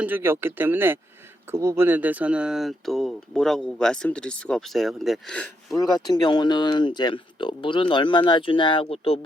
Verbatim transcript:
적이 없기 때문에 그 부분에 대해서는 또 뭐라고 말씀드릴 수가 없어요. 근데 물 같은 경우는 이제 또 물은 얼마나 주냐고 또